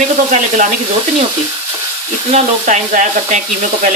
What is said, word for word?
को तो पहले गलाने की जरूरत नहीं होती। इतना लोग टाइम ज़ाया करते हैं कीमे को पहले